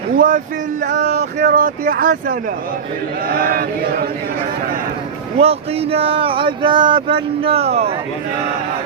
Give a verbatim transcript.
وفي الآخرة حسنة وقنا عذاب النار.